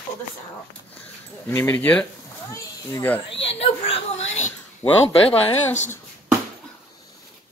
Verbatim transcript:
pull this out. You need me to get it? You got it. Yeah, no problem, honey. Well, babe, I asked.